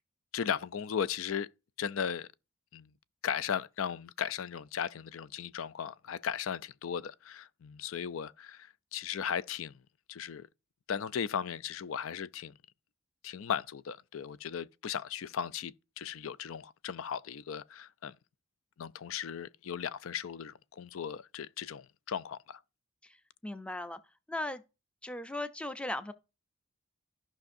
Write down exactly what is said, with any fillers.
这两份工作其实真的，嗯，改善了让我们改善了这种家庭的这种经济状况，还改善了挺多的。嗯，所以我其实还挺就是单从这一方面，其实我还是挺挺满足的。对，我觉得不想去放弃，就是有这种这么好的一个，嗯，能同时有两份收入的这种工作，这这种状况吧。明白了，那就是说就这两份